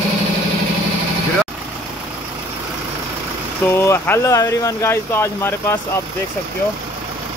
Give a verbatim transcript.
तो hello everyone guys, तो आज हमारे पास आप देख सकते हो